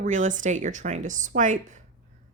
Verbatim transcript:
real estate you're trying to swipe,